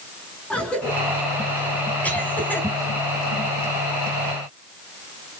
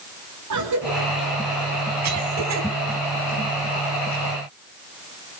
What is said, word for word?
(no speech)